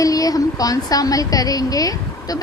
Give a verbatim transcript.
लिए हम कौन सा अमल करेंगे? तो